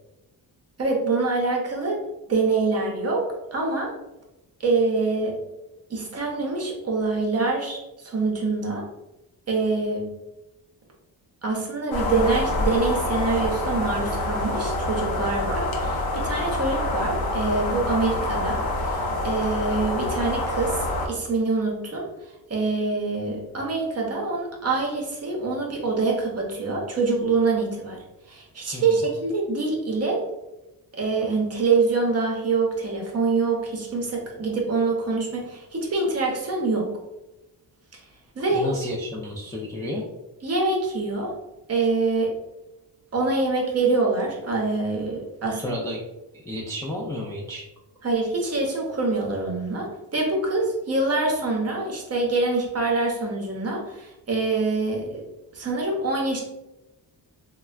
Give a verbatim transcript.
Evet, bununla alakalı deneyler yok ama e, istenmemiş olaylar sonucunda e, aslında bir deney, deney senaryosuna maruz kalmış çocuklar var. Bir tane çocuk var, e, bu Amerika'da. E, bir tane kız, ismini unuttum. E, Amerika'da onun ailesi onu bir odaya kapatıyor çocukluğundan itibaren. Hiçbir şekilde dil ile e, yani televizyon dahi yok, telefon yok, hiç kimse gidip onunla konuşmuyor, hiçbir interaksiyon yok. Ve nasıl yaşamını sürdürüyor? Yemek yiyor. Ee, ona yemek veriyorlar. Ee, aslında... Sırada iletişim olmuyor mu hiç? Hayır, hiç iletişim kurmuyorlar onunla. Ve bu kız yıllar sonra işte gelen ihbarlar sonucunda ee, sanırım on yaş